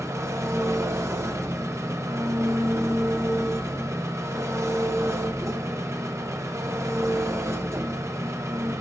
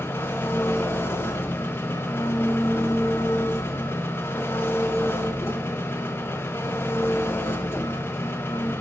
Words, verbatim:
(no speech)